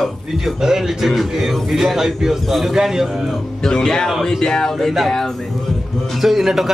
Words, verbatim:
Video. Video gani hiyo? Down me down me down me. So inatoka